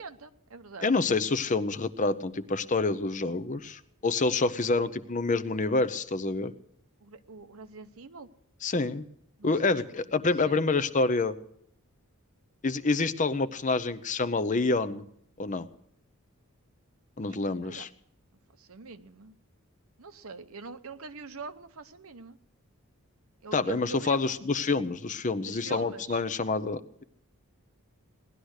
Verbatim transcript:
É verdade. Eu não sei se os filmes retratam tipo a história dos jogos ou se eles só fizeram tipo no mesmo universo, estás a ver? O, o Resident Evil? Sim. É de, a, a primeira história. Ex, existe alguma personagem que se chama Leon ou não? Ou não te lembras? Não faço a mínima. Não sei. Eu, não, eu nunca vi o jogo, não faço a mínima. Eu tá bem, mas estou a falar dos, dos filmes. Dos filmes. Existe alguma personagem chamada.